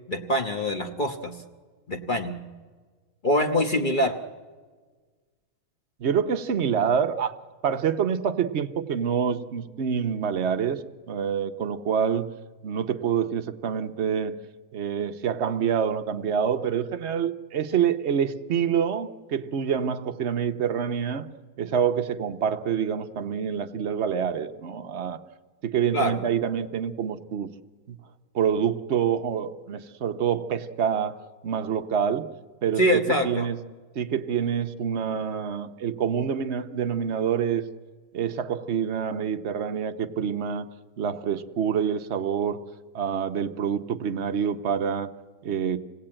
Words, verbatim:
de España o de las costas de España? ¿O es muy similar? Yo creo que es similar. Para ser honesto, hace tiempo que no, no estoy en Baleares, eh, con lo cual no te puedo decir exactamente eh, si ha cambiado o no ha cambiado, pero en general es el, el estilo que tú llamas cocina mediterránea, es algo que se comparte, digamos, también en las Islas Baleares, ¿no? Ah, sí que evidentemente claro. Ahí también tienen como sus productos, sobre todo pesca más local, pero sí, sí exacto. Que tienes, sí que tienes una... El común denominador es esa cocina mediterránea que prima la frescura y el sabor uh, del producto primario para... Eh,